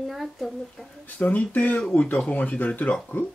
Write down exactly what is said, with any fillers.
なって思った。下に手置いた方が左手楽？